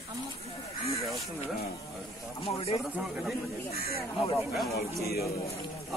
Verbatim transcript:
అమ్మ